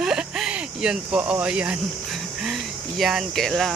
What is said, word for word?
Yan po, oh, yan. Yan, kailangan.